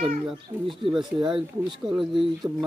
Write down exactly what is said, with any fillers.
police के बस यार पुलिस कॉलेज